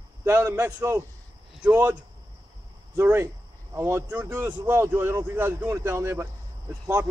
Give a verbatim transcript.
down in Mexico, George Zarate. I want you to do this as well, George. I don't know if you guys are doing it down there, but it's popular.